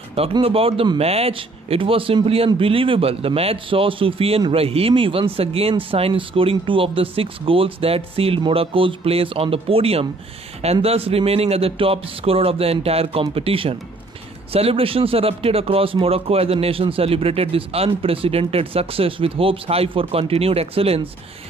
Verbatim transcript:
Talking about the match, it was simply unbelievable. The match saw Soufiane Rahimi once again sign, scoring two of the six goals that sealed Morocco's place on the podium and thus remaining as the top scorer of the entire competition. Celebrations erupted across Morocco as the nation celebrated this unprecedented success with hopes high for continued excellence